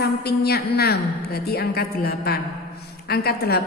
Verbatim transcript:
sampingnya enam, berarti angka delapan. Angka delapan